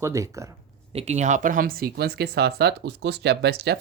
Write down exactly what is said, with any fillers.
को देखकर। लेकिन यहाँ पर हम सीक्वेंस के साथ साथ उसको स्टेप बाय स्टेप